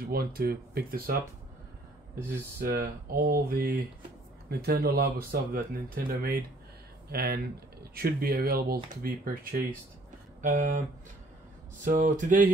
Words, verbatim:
want to pick this up. This is uh, all the Nintendo Labo stuff that Nintendo made, and it should be available to be purchased. Um, so today